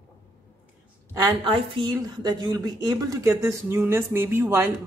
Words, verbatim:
And I feel that you'll be able to get this newness maybe while